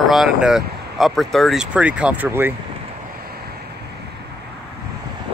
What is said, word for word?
Running the upper thirties pretty comfortably.